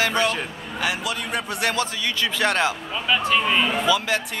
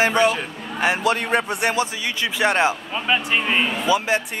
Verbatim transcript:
Bro, and what do you represent? What's a YouTube shout out? Wombat T V. Wombat T V.